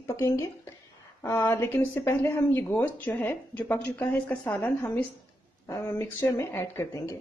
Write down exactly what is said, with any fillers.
पकेंगे। आ, लेकिन उससे पहले हम ये गोश्त जो है जो पक चुका है इसका सालन हम इस मिक्सचर में ऐड कर देंगे।